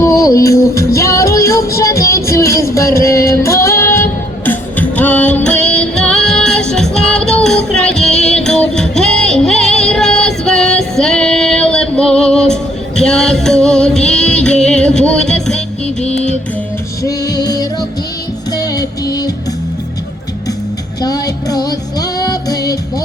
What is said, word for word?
Ярою пшеницю і зберемо, а ми нашу славну Україну гей-гей розвеселимо. Як повіє буйнесенький вітер широких степів, та й прославить